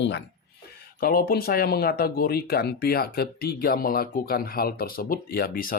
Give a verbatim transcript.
Kalaupun saya mengategorikan pihak ketiga melakukan hal tersebut, ya bisa